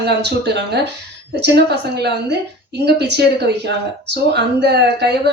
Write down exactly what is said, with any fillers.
அனுப்பிச்சு விட்டுறாங்க. சின்ன பசங்களை வந்து இங்கே பிச்சை எடுக்க வைக்கிறாங்க. ஸோ அந்த கைவ